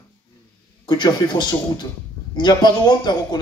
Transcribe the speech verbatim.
que tu as fait fausse route. Il n'y a pas de honte à reconnaître.